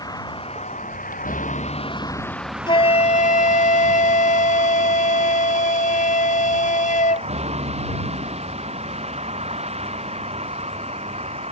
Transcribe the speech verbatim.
(no speech)